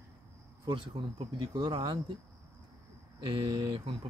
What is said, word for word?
forse con un po' più di coloranti e con un po'